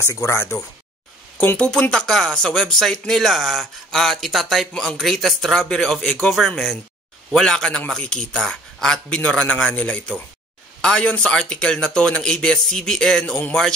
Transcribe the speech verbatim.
sigurado. Kung pupunta ka sa website nila at itatype mo ang greatest robbery of a government, wala ka nang makikita at binura na nga nila ito. Ayon sa article na to ng A B S C B N noong March